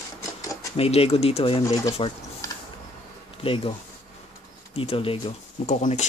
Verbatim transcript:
May Lego dito. Ayan, Lego fort. Lego. Dito, Lego. Magkoconnect